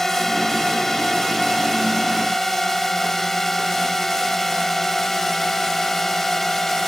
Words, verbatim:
(no speech)